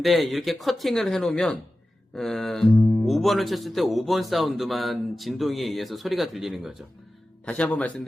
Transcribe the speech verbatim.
근데 이렇게 커팅을 해놓으면 음, 오 번을 쳤을 때 오 번 사운드만 진동에 의해서 소리가 들리는 거죠. 다시 한번 말씀드리면